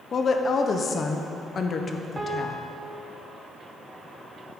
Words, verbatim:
while the eldest son undertook the tab.